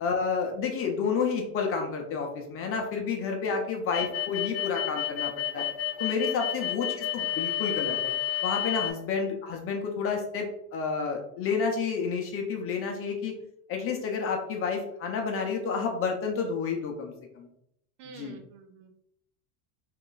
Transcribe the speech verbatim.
अ, देखिए दोनों ही इक्वल काम करते हैं ऑफ़िस में, है ना? फिर भी घर पे आके वाइफ़ को ही पूरा काम करना पड़ता है। तो मेरे हिसाब से वो चीज़ तो बिल्कुल गलत है। वहाँ पे ना हस्बैंड हस्बैंड को थोड़ा स्टेप अ, लेना चाहिए, इनिशिएटिव लेना चाहिए कि एटलीस्ट अगर आपकी वाइफ़ खाना बना रही है तो आप बर्तन तो धो ही दो कम से कम। जी। हुँ, हुँ, हुँ।